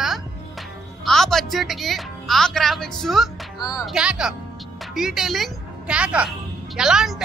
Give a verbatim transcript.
ఆ బడ్జెట్ కి ఆ గ్రాఫిక్స్ కేక, డీటెయిలింగ్ కేక. ఎలా అంటే